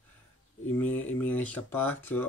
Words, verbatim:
imi imi illapaqlu